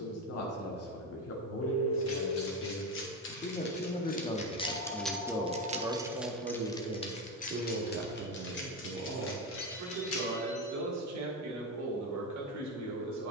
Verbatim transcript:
was not satisfied. We kept voting for more volunteers. If we had two hundred youngsters ready to go, could our small party have changed the real chapter in our history? Well, for good signs, zealous champion of old of our country's wheel is